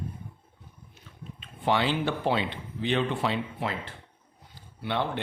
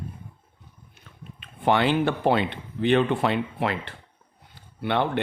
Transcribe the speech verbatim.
find the point. We have to find point. Now